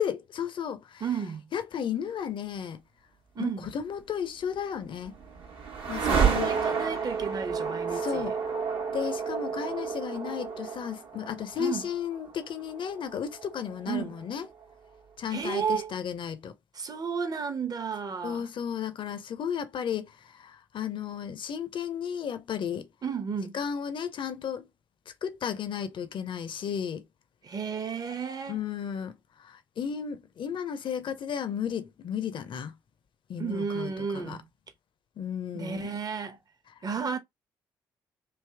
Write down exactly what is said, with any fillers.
い。そうそう。うん。やっぱ犬はね、もう子うん。供と一緒だよね。まあ、そうだね。行かないといけないでしょ、毎日。そう。で、しかも飼い主がいないとさ、あと精うん。神的にね、なんか鬱とかにもなるうん。もんね。ちゃんと相手しえー、てあげないと。そうなんそうだ。そう。だからすごいやっぱり、あの、真剣にやっぱりうんう時ん。間をね、ちゃんと作ってあげないといけないし、へうえ。ん、い今の生活では無理、無理だな。うん犬を飼うとうん。かは。うん。ねえ。いやー